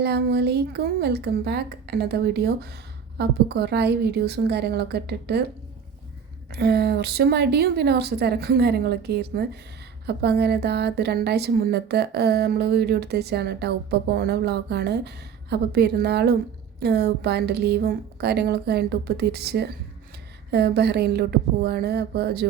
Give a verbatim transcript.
അസ്സലാമുഅലൈക്കും, welcome back another video. അപ്പോൾ കുറേ വീഡിയോസും കാര്യങ്ങളൊക്കെ ഇട്ടിട്ട് കുറച്ച് മടിയും പിന്നെ കുറച്ച് തിരക്കും കാര്യങ്ങളൊക്കെ ആയിരുന്നു. അപ്പോൾ അങ്ങനെ ഇതാ അത് രണ്ടാഴ്ച മുന്നത്തെ നമ്മൾ വീഡിയോ എടുത്ത് വെച്ചാണ് കേട്ടോ. ഉപ്പ പോണ വ്ളോഗാണ്. അപ്പോൾ പെരുന്നാളും ഉപ്പാൻ്റെ ലീവും കാര്യങ്ങളൊക്കെ കഴിഞ്ഞിട്ട് ഉപ്പ തിരിച്ച് ബഹ്റൈനിലോട്ട് പോവാണ്. അപ്പോൾ ജൂ